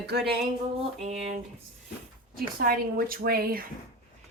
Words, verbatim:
a good angle and deciding which way